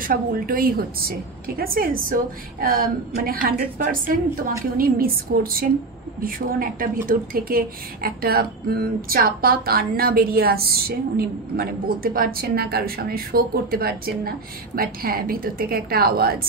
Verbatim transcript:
সব উল্টোই হচ্ছে, ঠিক আছে। সো মানে হান্ড্রেড পার্সেন্ট তোমাকে উনি মিস করছেন, ভীষণ একটা ভেতর থেকে একটা চাপা কান্না বেরিয়ে আসছে, উনি মানে বলতে পারছেন না, কারোর সামনে শো করতে পারছেন না, বাট হ্যাঁ ভেতর থেকে একটা আওয়াজ